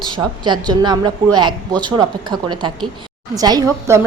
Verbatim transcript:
উৎসব, যার জন্য আমরা পুরো এক বছর অপেক্ষা করে থাকি। যাই হোক, তো আমরা